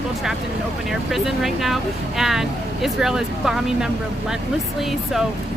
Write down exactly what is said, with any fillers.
trapped in an open air prison right now, and Israel is bombing them relentlessly. So